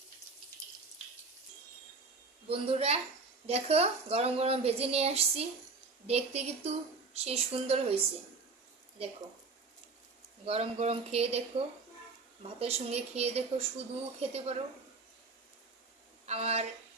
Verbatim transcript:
বন্ধুরা দেখো গরম গরম ভেজে নিয়ে আসছি, দেখতে কিন্তু সেই সুন্দর হয়েছে। দেখো গরম গরম খেয়ে দেখো, ভাতের সঙ্গে খেয়ে দেখো, শুধু খেতে পারো। আমার